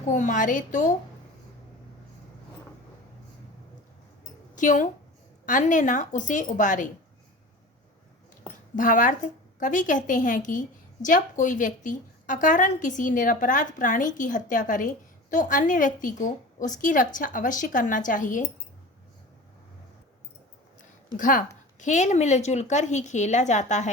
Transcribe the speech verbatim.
को मारे तो क्यों अन्य ना उसे उबारे। भावार्थ, कवि कहते हैं कि जब कोई व्यक्ति अकारण किसी निरपराध प्राणी की हत्या करे तो अन्य व्यक्ति को उसकी रक्षा अवश्य करना चाहिए। घ, खेल मिलजुल कर ही खेला जाता है।